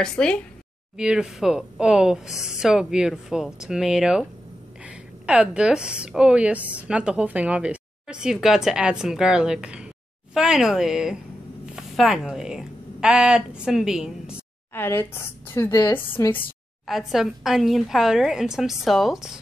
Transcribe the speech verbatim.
Parsley. Beautiful. Oh, so beautiful. Tomato. Add this. Oh, yes. Not the whole thing, obviously. First, you've got to add some garlic. Finally, finally, add some beans. Add it to this mixture. Add some onion powder and some salt.